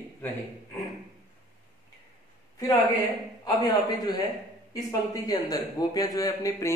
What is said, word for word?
रहे। फिर आगे है, अब यहाँ पे जो है इस पंक्ति के अंदर गोपियां जो है अपने प्रेम